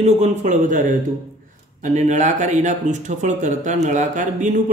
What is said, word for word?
નું ઘનફળ વધારે હતું અને નળાકાર એના પૃષ્ઠફળ કરતાં નળાકાર બીનું